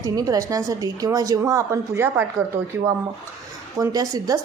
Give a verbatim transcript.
तिन्ही प्रश्नांसाठी किंवा जेव्हा आपण पूजापाठ करतो किंवा कोणत्या सिद्ध